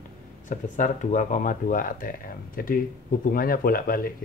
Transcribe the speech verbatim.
sebesar dua koma dua A T M. Jadi hubungannya bolak-balik.